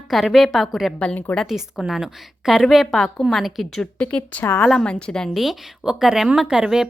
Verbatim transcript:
కరివేపాకు రెబ్బల్ని కూడా తీసుకున్నాను. కరివేపాకు మనకి జుట్టుకి చాలా మంచిదండి. ఒక రెమ్మ కరివేపాకు